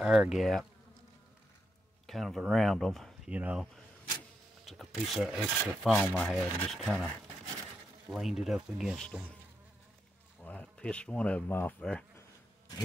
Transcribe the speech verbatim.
air gap kind of around them, you know. Took a piece of extra foam I had and just kind of leaned it up against them. Well, I pissed one of them off there.